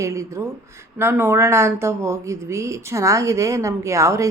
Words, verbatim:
ಹೇಳಿದರು. ನಾವು ನೋಡೋಣ ಅಂತ ಹೋಗಿದ್ವಿ. ಚೆನ್ನಾಗಿದೆ. ನಮಗೆ ಯಾವ